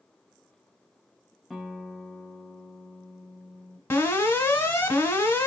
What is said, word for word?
(no speech)